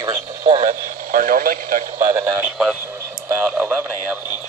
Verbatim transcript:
Performance are normally conducted by the Nash lessons about eleven A M each